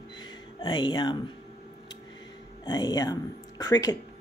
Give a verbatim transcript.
a um, a um, cricket